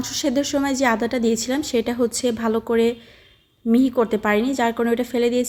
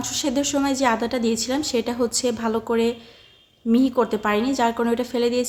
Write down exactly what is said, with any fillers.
মাংস সেদ্ধর সময় যে আদাটা দিয়েছিলাম সেটা হচ্ছে ভালো করে মিহি করতে পারিনি, যার কারণে ওটা ফেলে দিয়েছি।